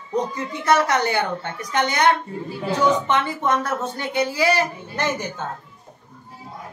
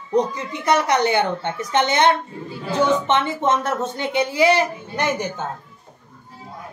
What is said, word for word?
वो क्यूटिकल का लेयर होता है। किसका लेयर? जो उस पानी को अंदर घुसने के लिए नहीं देता।